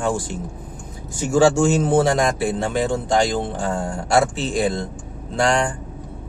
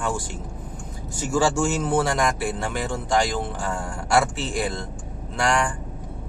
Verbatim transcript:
housing, siguraduhin muna natin na meron tayong uh, R T L na